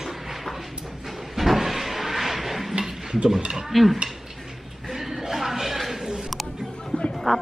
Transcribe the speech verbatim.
진짜 맛있다. 응.